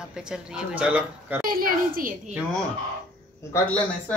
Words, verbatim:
यहाँ पे चल रही है। चलो कर लेनी चाहिए थी। क्यों काट लेना इसमें।